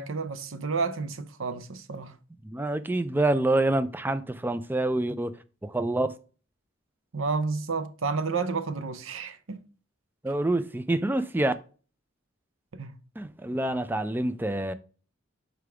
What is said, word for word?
كده، بس دلوقتي نسيت خالص الصراحة. ما اكيد بقى اللي هو انا امتحنت فرنساوي و- وخلصت. ما بالظبط، أنا دلوقتي باخد روسي. روسي روسيا. لا انا اتعلمت